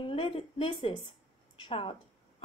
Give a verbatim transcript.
Lizzie's child.